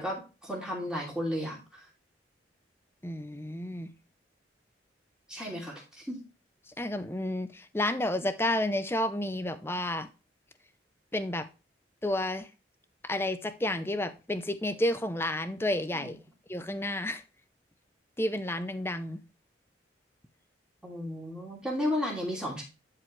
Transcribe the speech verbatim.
ก็คนทำหลายคนเลยอะอืมใช่ไหมคะใช่กับอืมร้านแถวโอซาก้ามันจะชอบมีแบบว่า เป็นแบบตัวอะไรสักอย่างที่แบบเป็นซิกเนเจอร์ของร้านตัวใหญ่ๆอยู่ข้างหน้าที่เป็นร้านดังอ๋อจำได้ว่าร้านเนี้ยมีสอง